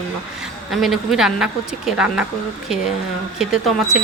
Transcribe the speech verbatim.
জন্য। আমি এনে খুবই রান্না করছি, কে রান্না করে খেতে তো আমার ছেলে